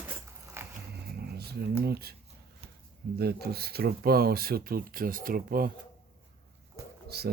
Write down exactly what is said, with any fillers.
Звернути. Де тут стропа, ось тут ця стропа.